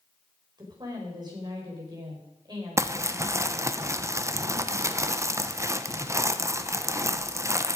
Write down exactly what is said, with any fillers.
The planet is united again, and